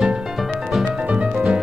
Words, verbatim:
(no speech)